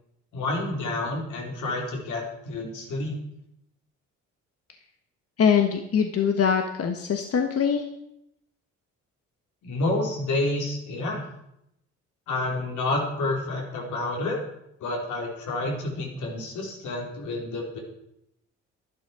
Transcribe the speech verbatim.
Wind down and try to get good sleep. And you do that consistently? Most days, yeah, I'm not perfect about it, but I try to be consistent with the bit.